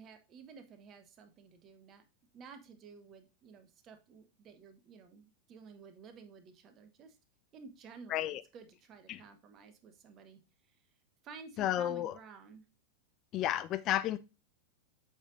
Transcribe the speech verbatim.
have, even if it has something to do, not not to do with, you know, stuff that you're, you know, dealing with, living with each other, just in general, right. It's good to try to compromise with somebody. Find some so, common ground. Yeah, with that being